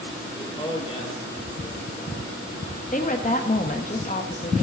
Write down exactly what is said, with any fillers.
Oh, yes. They were at that moment just opposite